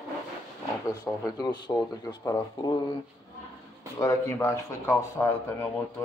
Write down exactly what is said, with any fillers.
Bom, pessoal, foi tudo solto aqui os parafusos. Agora aqui embaixo foi calçado também o motor.